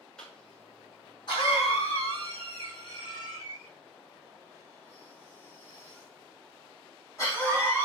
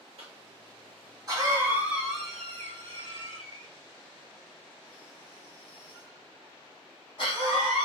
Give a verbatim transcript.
(no speech)